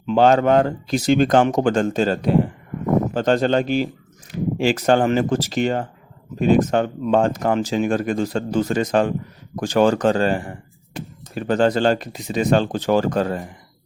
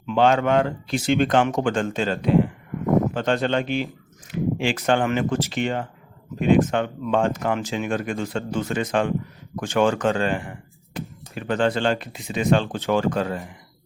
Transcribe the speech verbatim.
बार बार किसी भी काम को बदलते रहते हैं। पता चला कि एक साल हमने कुछ किया, फिर एक साल बाद काम चेंज करके दूसरे दूसरे साल कुछ और कर रहे हैं, फिर पता चला कि तीसरे साल कुछ और कर रहे हैं।